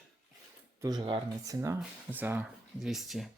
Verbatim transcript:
Дуже гарна ціна за двісті